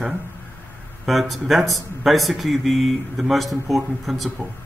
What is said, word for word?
But that's basically the, the most important principle.